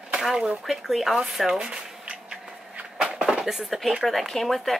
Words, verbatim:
I will quickly also, this is the paper that came with it.